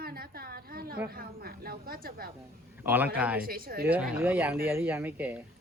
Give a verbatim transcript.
นะตาถ้าเราทำอ่ะเราก็จะแบบออกกำลังกายเฉยๆเนื้อเนื้ออย่างเดียวที่ยังไม่แก่